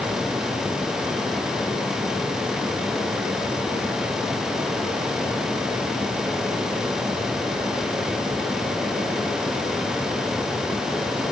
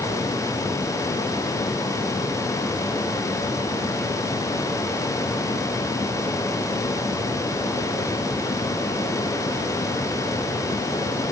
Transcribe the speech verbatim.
(no speech)